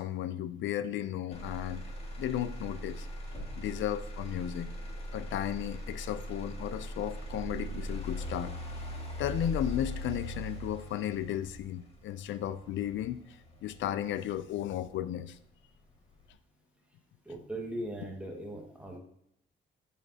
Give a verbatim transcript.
someone you barely know and they don't notice deserve a music. A tiny hexaphone or a soft comedic whistle could start, turning a missed connection into a funny little scene instead of leaving you staring at your own awkwardness. Totally, and uh, you know,